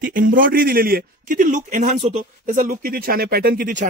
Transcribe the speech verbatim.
ती एम्ब्रॉयडरी दिलेली आहे, किती लुक एनहान्स होतो, त्याचा लुक किती छान आहे, पॅटर्न किती छान आहे.